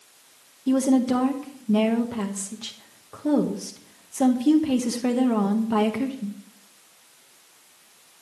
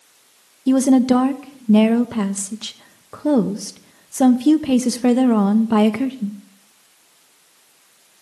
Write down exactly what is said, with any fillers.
He was in a dark, narrow passage, closed some few paces further on by a curtain.